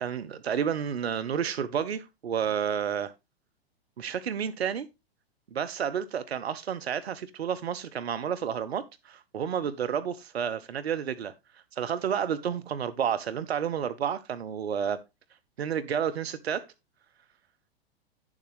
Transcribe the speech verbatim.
كان تقريبا نور الشربجي ومش فاكر مين تاني، بس قابلت كان اصلا ساعتها في بطوله في مصر كان معموله في الاهرامات وهم بيتدربوا في في نادي وادي دجله، فدخلت بقى قابلتهم كانوا اربعه، سلمت عليهم الاربعه كانوا آه، اتنين رجاله واتنين ستات.